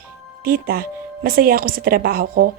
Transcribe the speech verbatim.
Tita, masaya ako sa trabaho ko